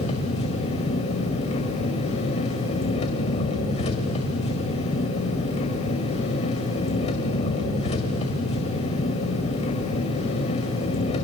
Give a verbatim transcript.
(no speech)